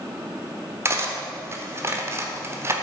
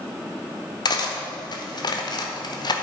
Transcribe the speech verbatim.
(no speech)